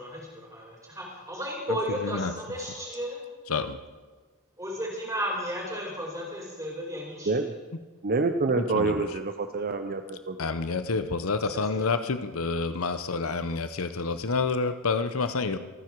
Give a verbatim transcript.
خب خوب این حرف نمیتونه ضایع بشه به خاطر امنیت حفاظت. امنیت حفاظت اصلا ربطی به مسائل امنیتی اطلاعاتی نداره. بعدم که مثلا